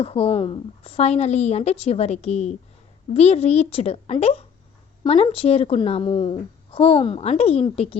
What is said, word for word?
Home, finally అంటే చివరికి. We reached అంటే మనం చేరుకున్నాము. హోమ్ అంటే ఇంటికి.